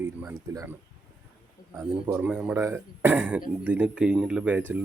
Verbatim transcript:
തീരുമാനത്തിലാണ്. അതിന് പുറമെ നമ്മുടെ ഇതിന് കഴിഞ്ഞിട്ടുള്ള ബാച്ചിൽ